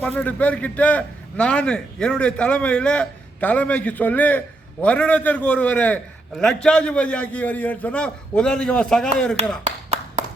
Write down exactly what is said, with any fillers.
பன்னெண்டு பேர்கிட்ட நான் என்னுடைய தலைமையில் தலைமைக்கு சொல்லி வருடத்திற்கு ஒருவரை லட்சாதிபதி ஆக்கி வருகிறேன்னு சொன்னால் உதாரணமாக சகாயம் இருக்கிறான்.